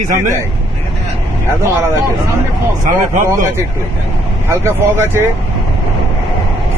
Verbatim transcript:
একদম আলাদা, সামনে ফগ আছে, একটু হালকা ফগ আছে।